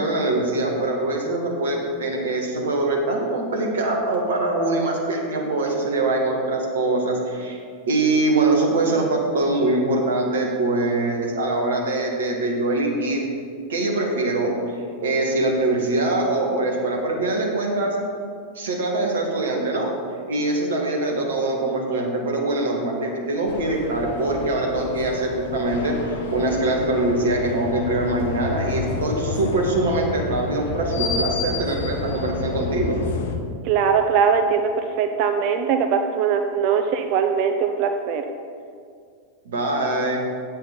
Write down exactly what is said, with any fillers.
Y decía, pero esto no puede, eh, esto se puede volver tan complicado para uno y más que el tiempo a veces se le va en otras cosas. Y bueno, eso puede ser un factor muy importante, pues, a la hora de, de, de yo elegir qué yo prefiero, eh, si la universidad o, o la escuela. Pero al final de cuentas, se trata de ser estudiante, ¿no? Y eso también me toca a uno como estudiante. Pero bueno, normal, que tengo que dejar porque ahora tengo que hacer justamente unas clases de la universidad que tengo que entregar mañana. Y estoy súper, sumamente rápido. Ha sido un placer tener esta conversación contigo. Claro, claro, entiendo perfectamente. Que pases buenas noches. Igualmente un placer. Bye.